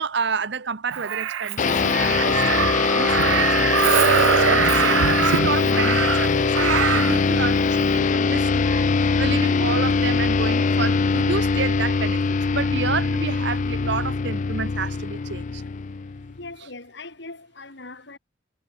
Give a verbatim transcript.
uh, other compared to other expenses, I started using digital uh, services. It's a lot of benefits are there. So how people are shifting from this to you know leaving all of them and going for to use their that benefits. But here we have a lot of the improvements has to be changed. Yes, yes, I guess enough.